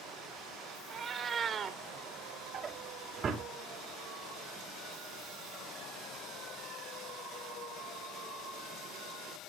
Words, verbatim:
(no speech)